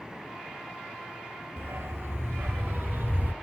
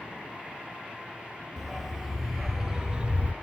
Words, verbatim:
(no speech)